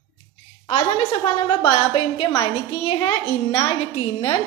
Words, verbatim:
आज हम इस सफ़ा नंबर बारह पे इनके मायने किए हैं। इन्ना यकीनन,